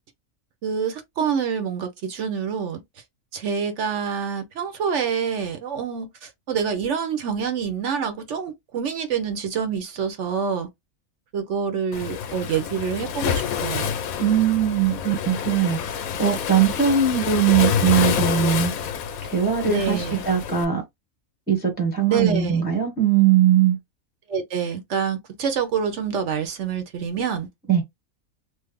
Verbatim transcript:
그 사건을 뭔가 기준으로 제가 평소에 어 '어 내가 이런 경향이 있나?'라고 좀 고민이 되는 지점이 있어서 그거를 어 얘기를 해 보고 싶어요. 음 그러시군요. 어 남편분이랑 대화를 네. 하시다가 있었던 상황인 네. 건가요? 음. 네네. 그러니까 구체적으로 좀 더 말씀을 드리면 네.